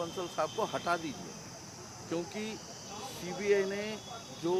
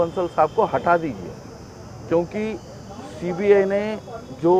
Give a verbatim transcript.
बंसल साहब को हटा दीजिए, क्योंकि सीबीआई ने जो